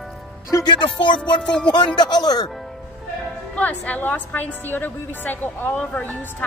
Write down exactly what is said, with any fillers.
You get the fourth one for one dollar! Plus, at Lost Pines Toyota, we recycle all of our used tires.